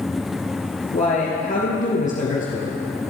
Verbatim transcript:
Why, how do you do, Mister Hurston?